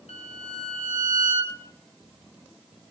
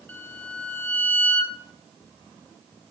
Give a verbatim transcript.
(no speech)